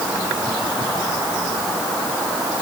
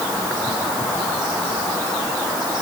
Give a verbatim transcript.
(no speech)